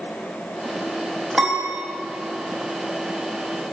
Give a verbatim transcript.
(no speech)